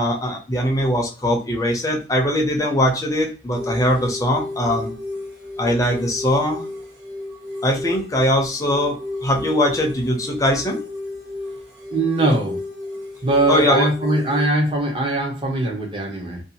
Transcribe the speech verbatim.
uh, the anime was called Erased. I really didn't watch it, but I heard the song. Um, I like the song. I think I also have you watched Jujutsu Kaisen? No, Oh but I yeah, am familiar. I am familiar. I am familiar with the anime.